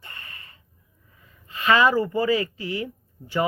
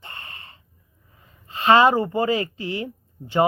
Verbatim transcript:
হার উপরে একটি